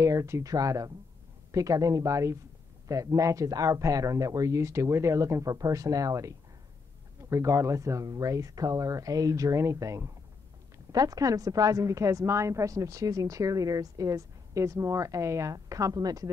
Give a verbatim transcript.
there to try to pick out anybody that matches our pattern that we're used to. We're there looking for personality, regardless of race, color, age, or anything. That's kind of surprising, because my impression of choosing cheerleaders is is more a uh, compliment to the